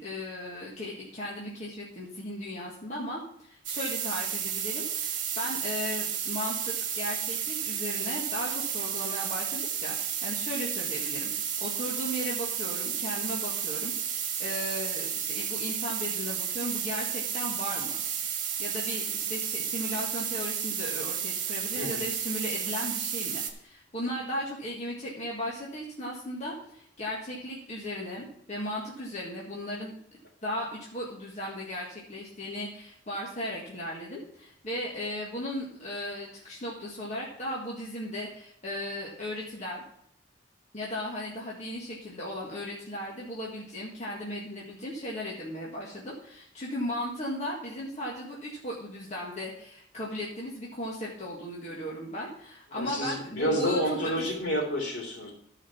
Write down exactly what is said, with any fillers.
e, kendimi keşfettim zihin dünyasında ama şöyle tarif edebilirim. Ben e, mantık, gerçeklik üzerine daha çok sorgulamaya başladıkça, yani şöyle söyleyebilirim. Oturduğum yere bakıyorum, kendime bakıyorum. E, bu insan bedenine bakıyorum. Bu gerçekten var mı? Ya da bir işte simülasyon teorisini de ortaya çıkarabiliriz ya da bir simüle edilen bir şey mi? Bunlar daha çok ilgimi çekmeye başladığı için aslında gerçeklik üzerine ve mantık üzerine bunların daha üç boyutlu düzlemde gerçekleştiğini varsayarak ilerledim. Ve e, bunun e, çıkış noktası olarak daha Budizm'de e, öğretilen ya da hani daha dini şekilde olan öğretilerde bulabileceğim, kendime edinebileceğim şeyler edinmeye başladım. Çünkü mantığında bizim sadece bu üç boyutlu düzlemde kabul ettiğimiz bir konsept olduğunu görüyorum ben. Ama siz ben biraz da ontolojik mi yaklaşıyorsunuz?